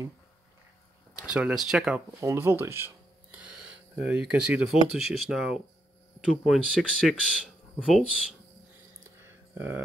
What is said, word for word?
So let's check up on the voltage. Uh, you can see the voltage is now two point six six volts. Uh,